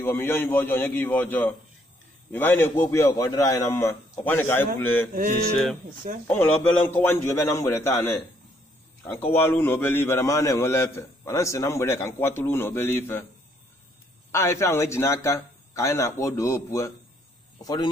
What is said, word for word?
Iwo mi yon bojo nye gi bojo. Mi ba ne ku okwu ya ko dra na mma. Okwane ka ipule. Ise. O mo lo bele nkowa nju ebe na mgbere ta na. Ka nkowalu na obele ife na ma na enwele efe. Mana nsi na mgbere ka nkowatulu na obele ife. A ife anwe ji n'aka ka anyị na-akpọ do opue. Ụfọdụ